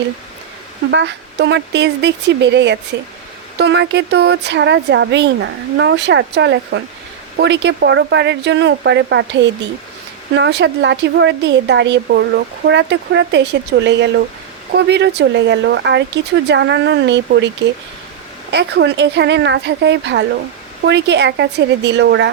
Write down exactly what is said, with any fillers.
বাহ, তোমার তেজ দেখছি বেড়ে গেছে। তোমাকে তো ছাড়া যাবেই না। নওশাদ চল এখন, পরীকে পরপারের জন্য ওপারে পাঠিয়ে দিই। নওশাদ লাঠি ভর দিয়ে দাঁড়িয়ে পড়ল। খোঁড়াতে খোঁড়াতে এসে চলে গেল। কবিরও চলে গেল। আর কিছু জানানোর নেই পরীকে, এখন এখানে না থাকাই ভালো। পরীকে একা ছেড়ে দিল ওরা।